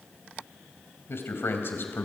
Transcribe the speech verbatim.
Mister Francis